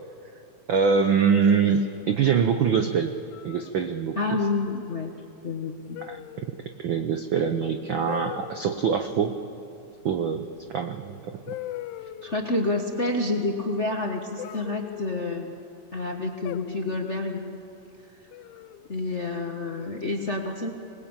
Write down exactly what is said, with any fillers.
Euh, et puis j'aime beaucoup le gospel. Le gospel, j'aime beaucoup Ah aussi. oui, ouais, j'aime aussi. Le gospel américain, surtout afro. Je trouve euh, c'est pas mal. Je crois que le gospel, j'ai découvert avec Sister Act, euh, avec euh, Whoopi Goldberg. Et, euh, et c'est à partir